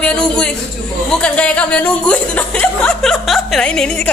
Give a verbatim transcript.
Yang nunggu, bukan kayak kamu yang nunggu itu namanya. Nah ini ini